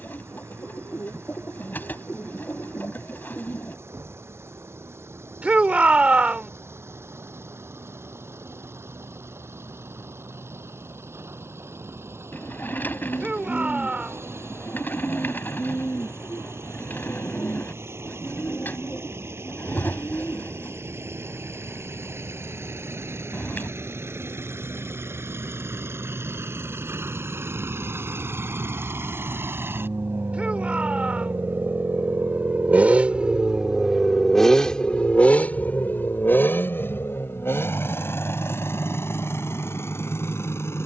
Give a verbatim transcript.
Kuam!